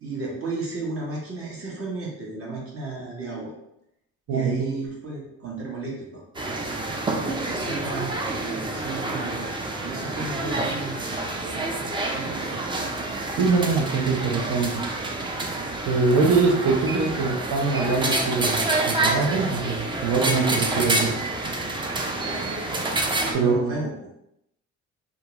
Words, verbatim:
y después hice una máquina, ese fue mi este, la máquina de agua. Y Mm. ahí fue con termoeléctrico. Ese fue mi, ese fue mi primer proyecto. Sí, no, bastante interesante. Pero oye, este, tú crees que estamos hablando de trabajo, pero bueno,